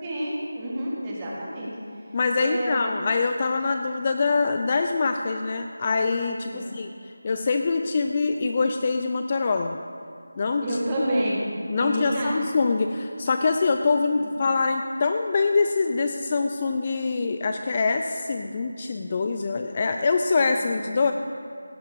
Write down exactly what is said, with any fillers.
Sim, uhum, exatamente. Mas é É, então, aí eu tava na dúvida da- das marcas, né? Aí, tipo assim, eu sempre tive e gostei de Motorola. Não eu também. Não tinha Menina, Samsung. Só que assim, eu tô ouvindo falarem tão bem desse, desse Samsung, acho que é S vinte e dois. eu- É, é o seu S vinte e dois?